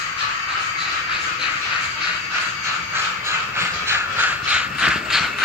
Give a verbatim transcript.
(no speech)